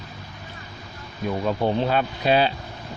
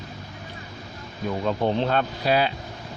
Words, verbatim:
อยู่กับผมครับแค่